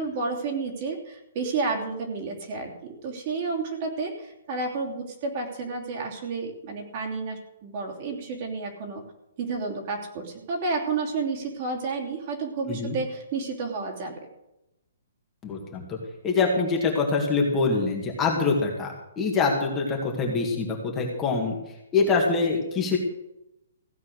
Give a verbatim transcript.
বরফের নিচে বেশি আর্দ্রতা মিলেছে আরকি। তো সেই অংশটাতে তারা এখনো বুঝতে পারছে না যে আসলে মানে পানি না বরফ এই বিষয়টা নিয়ে এখনো দ্বিধাদ্বন্দ্ব কাজ করছে। তবে এখন আসলে নিশ্চিত হওয়া যায়নি। হয়তো হু, হু। ভবিষ্যতে নিশ্চিত হওয়া যাবে। বুঝলাম। তো এই যে আপনি যেটা কথা আসলে বললেন যে আর্দ্রতাটা, এই যে আর্দ্রতাটা কোথায় বেশি বা কোথায় কম, এটা আসলে কিসের